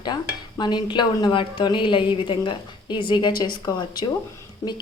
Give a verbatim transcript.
మన ఇంట్లో ఉన్న వాటితోనే ఇలా ఈ విధంగా ఈజీగా చేసుకోవచ్చు. మీకు